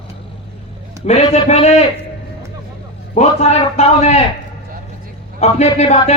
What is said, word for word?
मेरे से पहले बहुत सारे वक्ताओं ने अपनी अपनी बातें